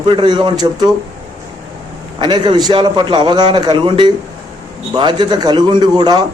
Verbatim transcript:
computer యుగం అని చెప్తూ అనేక విషయాల పట్ల అవగాహన కలిగుండి బాధ్యత కలిగుండి కూడా